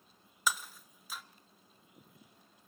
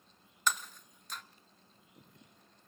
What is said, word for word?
(no speech)